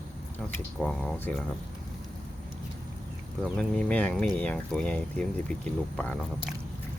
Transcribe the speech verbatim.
เอาสิกองเอาสิแล้วครับเพื่อมันมีแมงมีอย่างตัวใหญ่ที่มันจะไปกินลูกปลาเนาะครับ